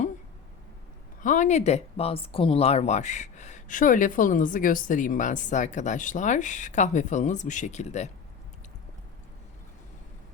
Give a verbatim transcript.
hanede bazı konular var. Şöyle falınızı göstereyim ben size arkadaşlar. Kahve falınız bu şekilde.